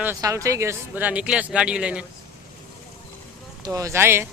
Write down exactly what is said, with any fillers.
ચાલુ થઈ ગયો, બધા નીકળે ગાડીઓ લઈને તો જાય.